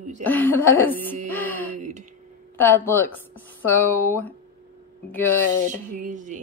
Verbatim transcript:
That is, that looks so good. Cheesy.